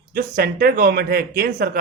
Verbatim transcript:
जो central government है, केंद्र सरकार